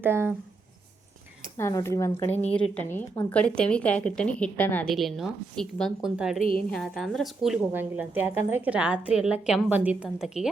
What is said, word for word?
ನಾನು ನೋಡ್ರಿ ಒಂದು ಕಡೆ ನೀರು ಇಟ್ಟನಿ, ಒಂದು ಕಡೆ ತೆವಿ ಕಾಯಕ್ಕೆ ಇಟ್ಟನಿ, ಹಿಟ್ಟನ ಅದಿಲ್ಲೇನು. ಈಗ ಬಂದು ಕುಂತಾಡ್ರಿ ಏನು ಹೇಳ್ತಾ ಅಂದ್ರೆ ಸ್ಕೂಲಿಗೆ ಹೋಗಂಗಿಲ್ಲ ಅಂತ. ಯಾಕಂದ್ರೆ ಆಕೆ ರಾತ್ರಿ ಎಲ್ಲ ಕೆಮ್ಮು ಬಂದಿತ್ತು ಅಂತಕಿಗೆ